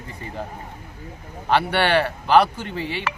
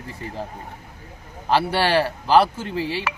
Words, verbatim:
செய்தார்கள். அந்த வாக்குரிமையை